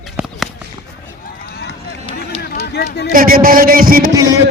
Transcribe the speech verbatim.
Kakek balagay simple